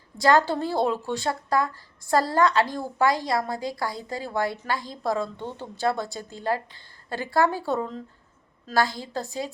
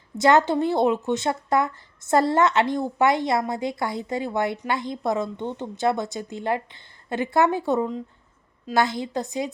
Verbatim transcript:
ज्या तुम्ही ओळखू शकता. सल्ला आणि उपाय यामध्ये काहीतरी वाईट नाही, परंतु तुमच्या बचतीला रिकामी करून नाही. तसेच